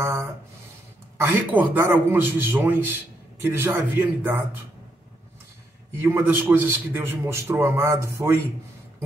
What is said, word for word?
a, a recordar algumas visões que Ele já havia me dado. E uma das coisas que Deus me mostrou, amado, foi